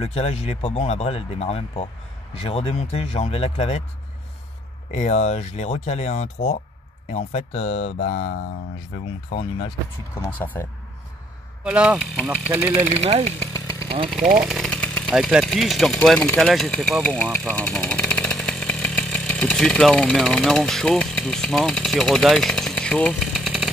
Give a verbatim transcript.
Le calage il est pas bon, la brelle elle démarre même pas. J'ai redémonté, j'ai enlevé la clavette et euh, je l'ai recalé à un trois. Et en fait, euh, ben, je vais vous montrer en image tout de suite comment ça fait. Voilà, on a recalé l'allumage à un trois avec la tige. Donc ouais, mon calage était pas bon hein, apparemment. Tout de suite là, on met, on met en chauffe doucement, petit rodage, petite chauffe.